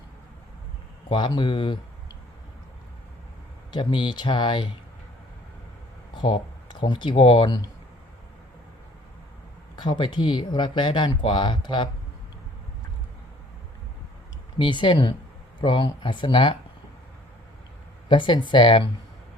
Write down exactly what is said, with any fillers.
ขวามือจะมีชายขอบของจีวรเข้าไปที่รักแร้ด้านขวาครับมีเส้นรองอาสนะและเส้นแซม